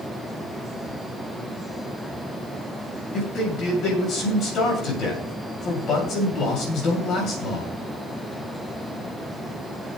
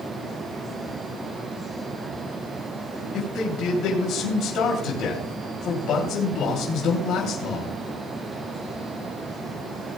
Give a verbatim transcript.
If they did, they would soon starve to death, for buds and blossoms don't last long.